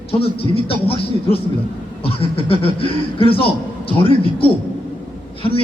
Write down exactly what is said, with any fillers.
저는 재밌다고 확신이 들었습니다. 그래서 저를 믿고 하루에